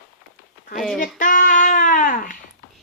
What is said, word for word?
가지겠다. 예.